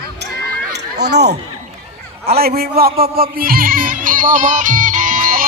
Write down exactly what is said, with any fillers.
โอ้โนอะไรวิบวับวับวิบวิบวับ